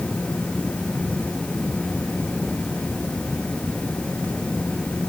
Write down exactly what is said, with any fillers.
(no speech)